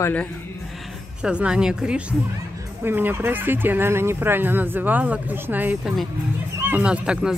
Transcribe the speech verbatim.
Сознание Кришны. Вы меня простите, я, наверное, неправильно называла кришнаитами. У нас так называют.